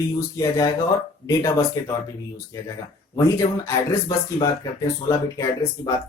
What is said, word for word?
Use किया जाएगा और डेटा बस के तौर पे भी यूज किया जाएगा। वहीं जब हम एड्रेस बस की बात करते हैं, सोलह बिट के एड्रेस की बात